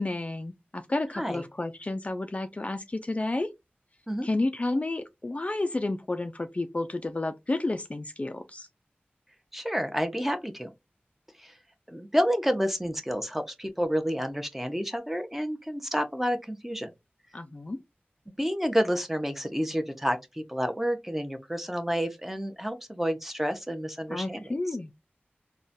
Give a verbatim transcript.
Evening. I've got a couple Hi. of questions I would like to ask you today. hmm Can you tell me why is it important for people to develop good listening skills? Sure, I'd be happy to. Building good listening skills helps people really understand each other and can stop a lot of confusion. Uh-huh. Being a good listener makes it easier to talk to people at work and in your personal life and helps avoid stress and I misunderstandings. see.